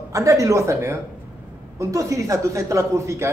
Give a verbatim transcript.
Anda di luar sana, untuk siri satu saya telah kongsikan.